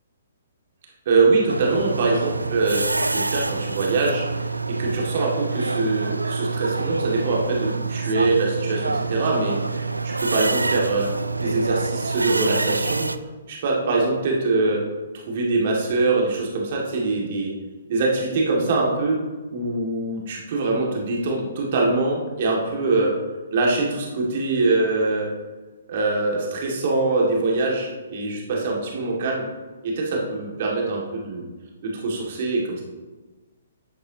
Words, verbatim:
Heu, oui, totalement. Par exemple, heu, ce que tu peux faire quand tu voyages et que tu ressens un peu que ce que ce stress monte, ça dépend après de où tu es, de la situation et cetera, mais tu peux, par exemple, faire, heu, des exercices de relaxation. Je sais pas, par exemple, peut-être, heu, trouver des masseurs, des choses comme ça, tu sais, des des des activités comme ça un peu où tu peux vraiment te détendre totalement et un peu, heu, lâcher tout ce côté, heu heu, stressant des voyages et juste passer un petit moment calme et peut-être ça peut permettre un peu de de te ressourcer et comme